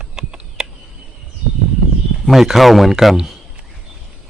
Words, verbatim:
ไม่เข้าเหมือนกัน